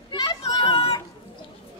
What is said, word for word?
Grandma!